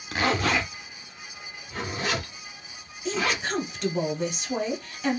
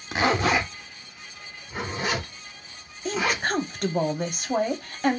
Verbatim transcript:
It's comfortable this way, and